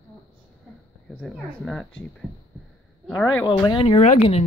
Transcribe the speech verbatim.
because it was not cheap. All right, well, lay on your rug and